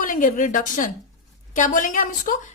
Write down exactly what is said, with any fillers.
बोलेंगे? रिडक्शन। क्या बोलेंगे हम इसको?